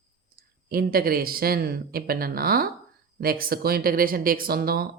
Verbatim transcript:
Integration இப்ப என்னன்னா, இந்த எக்ஸுக்கும் இன்டகிரேஷன் டிஎக்ஸ் வந்தோம்.